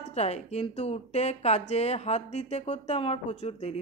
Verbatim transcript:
সাতটায়, কিন্তু উঠে কাজে হাত দিতে করতে আমার প্রচুর দেরি